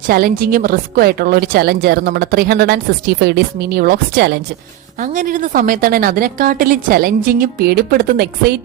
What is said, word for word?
ചലഞ്ചിങ്ങും റിസ്ക്കും ആയിട്ടുള്ള ഒരു ചലഞ്ചായിരുന്നു നമ്മുടെ three hundred and sixty five days mini vlogs challenge. അങ്ങനെ ഇരുന്ന സമയത്താണ് ഞാൻ അതിനെക്കാട്ടിലും ചലഞ്ചിങ്ങും പേടിപ്പെടുത്തുന്ന എക്സൈറ്റ്